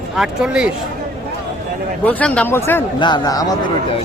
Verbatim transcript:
আটচল্লিশ বলছেন, দাম বলছেন? না না আমাদের ওইটা